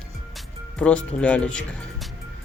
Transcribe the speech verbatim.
Просто лялечка.